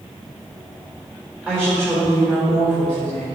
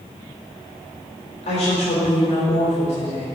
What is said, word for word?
I should trouble you no more for today.